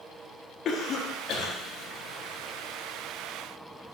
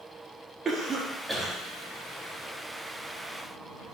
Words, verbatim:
(no speech)